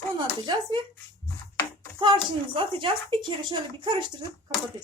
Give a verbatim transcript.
Onu atacağız ve tarçınımızı atacağız. Bir kere şöyle bir karıştırıp kapatacağız.